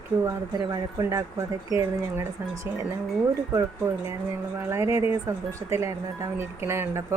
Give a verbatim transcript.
Q R വരെ വഴക്കുണ്ടാക്കും, അതൊക്കെയായിരുന്നു ഞങ്ങളുടെ സംശയം. എന്നാൽ ഒരു കുഴപ്പമില്ലായിരുന്നു. ഞങ്ങൾ വളരെയധികം സന്തോഷത്തിലായിരുന്നു കേട്ടോ അവനിരിക്കണ കണ്ടപ്പോൾ.